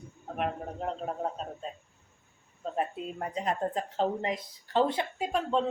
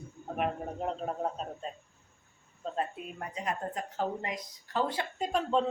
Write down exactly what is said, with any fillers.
गडगड गडगड गडगड करत आहे. बघा ती माझ्या हाताचा खाऊ नाही खाऊ शकते पण बनवू